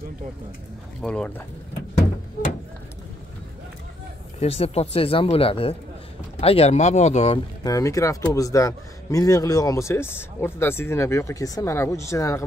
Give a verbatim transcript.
Bo'laverdi. Tersib totsangiz ham bo'ladi. Agar mabodo mikroavtobusdan million qilib olgan bo'lsangiz, o'rtadan sidina bu yoqqa kelsa, mana bu jichalarni